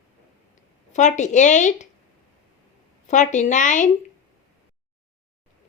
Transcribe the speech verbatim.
forty-eight, forty-nine,